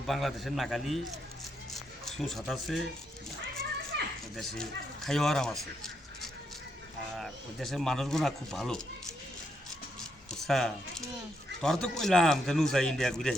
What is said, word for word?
বাংলাদেশের নাগালি সুস্বাদ আছে, দেশে খাইও আরাম আছে, আর ওই দেশের মানুষগুলো খুব ভালো। বুঝছা, তোর তো কইলাম যে নু যাই ইন্ডিয়া ঘুরে